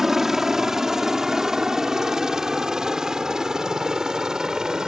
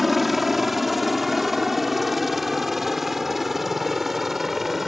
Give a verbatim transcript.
(no speech)